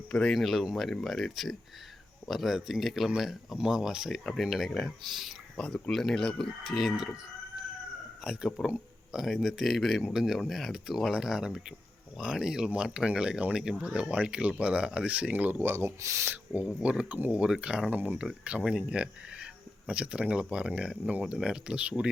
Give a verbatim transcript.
பிறை நிலவு மாதிரி மாறிடுச்சு. வர்ற திங்கக்கிழமை அமாவாசை அப்படின்னு நினைக்கிறேன். அப்போ அதுக்குள்ளே நிலவு தேய்ந்துடும். அதுக்கப்புறம் இந்த தேய்பிறை முடிஞ்ச உடனே அடுத்து வளர ஆரம்பிக்கும். வானியல் மாற்றங்களை கவனிக்கும் போது வாழ்க்கையில் பல அதிசயங்கள் உருவாகும். ஒவ்வொருக்கும் ஒவ்வொரு காரணம் ஒன்று. கவனிங்க, நட்சத்திரங்களை பாருங்கள். இன்னும் கொஞ்சம் நேரத்தில் சூரிய